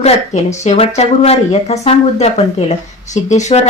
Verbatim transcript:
व्रत केलं. शेवटच्या गुरुवारी यथासांग उद्यापन केलं. सिद्धेश्वर